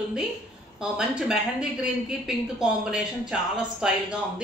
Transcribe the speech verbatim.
మంచి మెహందీ గ్రీన్ కి pink combination చాలా స్టైల్ గా ఉంది.